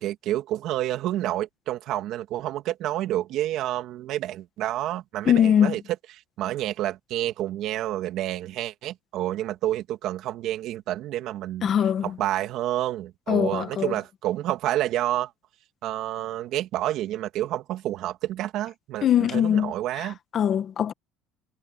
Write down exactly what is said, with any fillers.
Kiểu kiểu, cũng hơi, ơ, hướng nội trong phòng nên là cũng hông có kết nối được với, ơ, mấy bạn đó, mà mấy bạn đó Ừm. thì thích mở nhạc là nghe cùng nhau rồi đàn hát. Ừ, nhưng mà tui thì tui cần không gian yên tĩnh để mà mình Ừ. học bài hơn. Ừ, Ừ, nói chung là ừ. cũng hông phải là do, ờ, ghét bỏ gì nhưng mà, kiểu, hông có phù hợp tính cách á, mình Ừm, hơi hướng ừm. nội quá. Ừ, ô